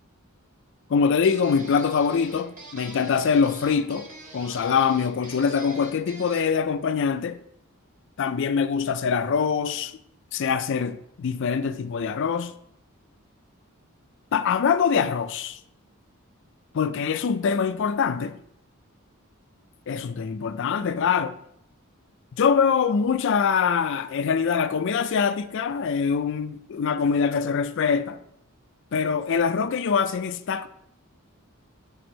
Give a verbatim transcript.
Como te digo, mi plato favorito, me encanta hacerlo frito, con salami o con chuleta, con cualquier tipo de, de acompañante. También me gusta hacer arroz, sé hacer diferentes tipos de arroz. Ta- Hablando de arroz, porque es un tema importante, es un tema importante, claro. Yo veo mucha, en realidad la comida asiática es un- una comida que se respeta, pero el arroz que ellos hacen está